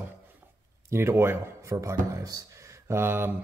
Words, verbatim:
you need oil for pocket knives. Um,